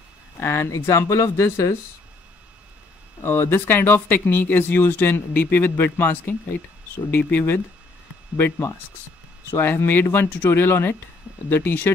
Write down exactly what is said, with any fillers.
An example of this is uh, this kind of technique is used in D P with bit masking, right? So D P with bit masks. So I have made one tutorial on it. The t-shirt